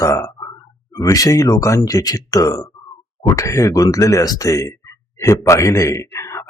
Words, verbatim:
असता विषयी लोकांचे चित्त कुठे गुंतलेले असते हे पाहिले